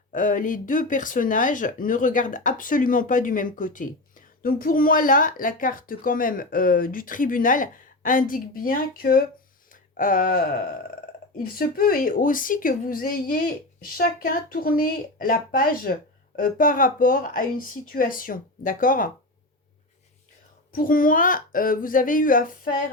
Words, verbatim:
euh, les deux personnages ne regardent absolument pas du même côté. Donc pour moi là, la carte quand même euh, du tribunal indique bien que euh, il se peut et aussi que vous ayez chacun tourné la page euh, par rapport à une situation, d'accord? Pour moi, euh, vous avez eu affaire